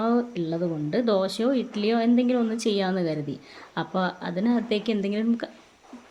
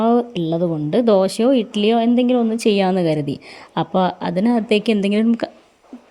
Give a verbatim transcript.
ഉള്ളത് കൊണ്ട് ദോശയോ ഇഡ്ഡലിയോ എന്തെങ്കിലും ഒന്ന് ചെയ്യാമെന്ന് കരുതി. അപ്പോൾ അതിനകത്തേക്ക് എന്തെങ്കിലും